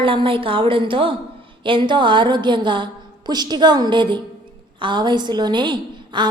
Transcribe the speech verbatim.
వాళ్ళ అమ్మాయి కావడంతో ఎంతో ఆరోగ్యంగా పుష్టిగా ఉండేది. ఆ వయసులోనే